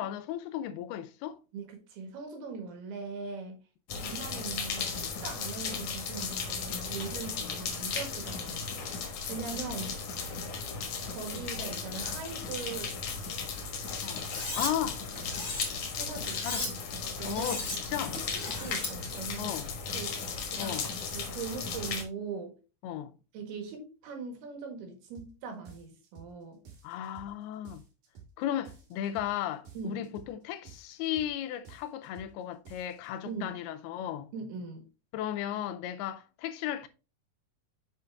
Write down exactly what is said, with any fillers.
맞아. 성수동에 뭐가 있어? 네, 그치. 성수동이 원래 옛날에는 진짜 안 하는 게 있었는데 요즘은 진짜 쓰더라고. 왜냐면 거기가 있잖아. 하이브 아, 해가지고 알았어. 어, 진짜? 어, 어, 골목골목 어. 되게 힙한 상점들이 진짜 많이 있어. 아, 그러면 내가 응, 우리 보통 택시를 타고 다닐 것 같아. 가족 응, 단위라서. 응, 응. 그러면 내가 택시를